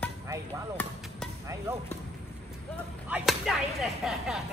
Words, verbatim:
Hay quá luôn, hay luôn. Ôi đây nè.